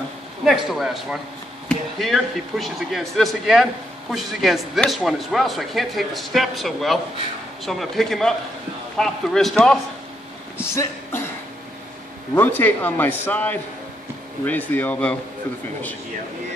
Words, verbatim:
Next to last one. Here, he pushes against this again, pushes against this one as well, so I can't take the step so well. So I'm going to pick him up, pop the wrist off, sit, rotate on my side, raise the elbow for the finish.